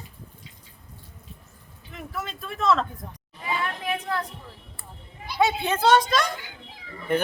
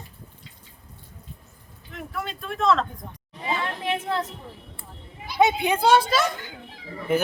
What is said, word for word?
তুমি তুমি তো না ফেস ওয়াশ ফেস ওয়াশ এই ফেস ওয়াশটা